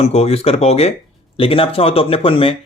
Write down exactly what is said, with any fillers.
को यूज़ कर पाओगे। लेकिन आप चाहो तो अपने फ़ोन में